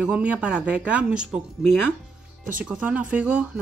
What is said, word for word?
Εγώ μία παρά δέκα, μη σου πω μία, θα σηκωθώ να φύγω.